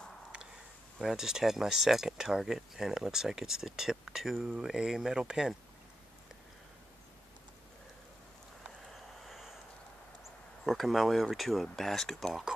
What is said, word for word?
Well, I just had my second target, and it looks like it's the tip to a metal pin. Working my way over to a basketball court.